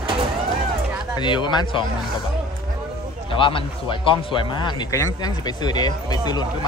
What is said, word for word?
จะอยู่ประมาณสองหมื่นกว่าบาทแต่ว่ามันสวยกล้องสวยมากนี่ก็ยังยังสิไปซื้อเด้ไปซื้อรุ่นขึ้นมา